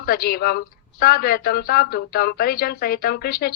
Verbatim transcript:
सजीवम साद्वैतम सावधूतम परिजन सहितम कृष्ण